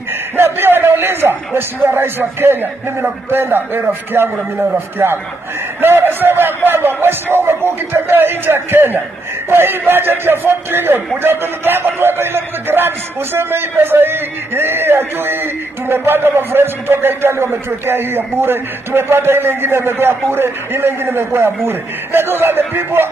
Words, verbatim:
Na pia wanauliza, Mheshimiwa Rais wa Kenya, mimi nakupenda, wewe rafiki yangu na mimi na rafiki yangu. Na wanasema ya kwamba Mheshimiwa umekuwa ukitembea nje ya Kenya. Kwa hii budget ya four trillion, ujapeleka tuende ile grants, useme hii pesa hii, hii ya juu hii, tumepata mafriends kutoka Italy wametuwekea hii ya bure, tumepata ile nyingine imekuwa bure, ile nyingine imekuwa bure. Na those are the people